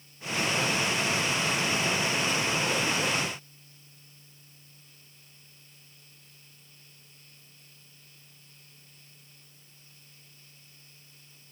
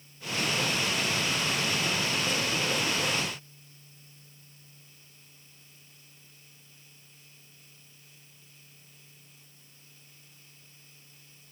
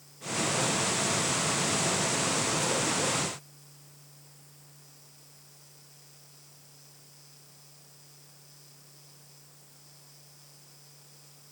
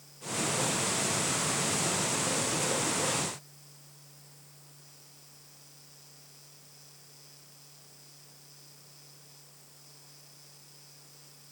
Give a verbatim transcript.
(no speech)